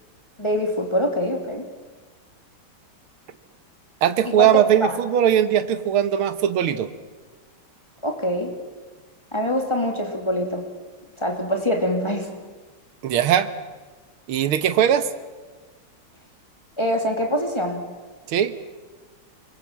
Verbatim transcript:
Baby fútbol, ok, ok. Antes jugaba más baby fútbol, hoy en día estoy jugando más futbolito. Ok. A mí me gusta mucho el futbolito. O sea, el fútbol siete en mi país. Ya. ¿Y de qué juegas? Eh, o sea, ¿en qué posición? ¿Sí?